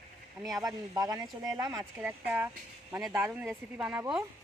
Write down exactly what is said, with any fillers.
আমি আবার বাগানে চলে এলাম। আজকের একটা মানে দারুণ রেসিপি বানাবো।